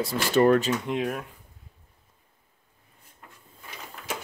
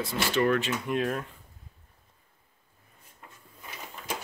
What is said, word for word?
Got some storage in here.